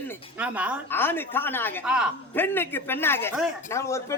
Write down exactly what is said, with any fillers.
ஆமா, ஆணுக்கு ஆணாக, பெண்ணுக்கு பெண்ணாக நான் ஒரு